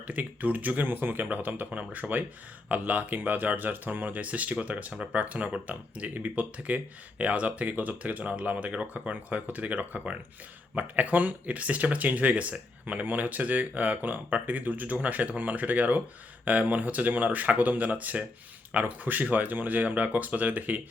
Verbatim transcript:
প্রাকৃতিক দুর্যোগের মুখোমুখি আমরা হতাম, তখন আমরা সবাই আল্লাহ কিংবা যার যার ধর্ম অনুযায়ী সৃষ্টিকর্তার কাছে আমরা প্রার্থনা করতাম যে এই বিপদ থেকে, এই আযাব থেকে, গজব থেকে যেন আল্লাহ আমাদেরকে রক্ষা করেন, ক্ষয়ক্ষতি থেকে রক্ষা করেন। বাট এখন এটা সিস্টেমটা চেঞ্জ হয়ে গেছে। মানে মনে হচ্ছে যে কোনো প্রাকৃতিক দুর্যোগ যখন আসে তখন মানুষ এটাকে আরও মনে হচ্ছে যেমন আরও স্বাগতম জানাচ্ছে, আরও খুশি হয়। যেমন যে আমরা কক্সবাজারে দেখি